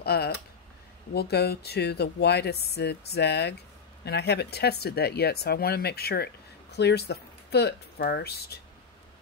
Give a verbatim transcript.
up, we'll go to the widest zigzag, and I haven't tested that yet, so I want to make sure it clears the foot first.